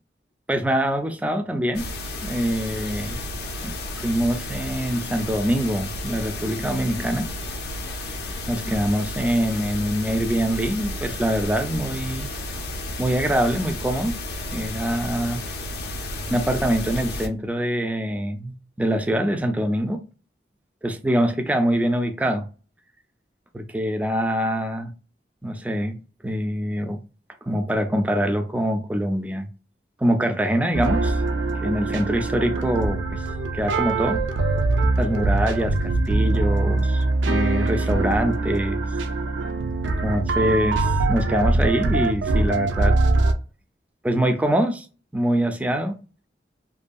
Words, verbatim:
Pues me ha gustado también. Eh, fuimos en Santo Domingo, la República Dominicana. Nos quedamos en, en un Airbnb, pues la verdad muy, muy agradable, muy cómodo. Era un apartamento en el centro de, de la ciudad de Santo Domingo. Entonces digamos que queda muy bien ubicado, porque era, no sé, eh, o- como para compararlo con Colombia, como Cartagena, digamos, que en el centro histórico pues, queda como todo, las murallas, castillos, eh, restaurantes. Entonces nos quedamos ahí y sí, la verdad, pues muy cómodos, muy aseado